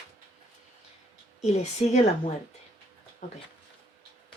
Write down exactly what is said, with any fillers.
Y le sigue la muerte. Ok.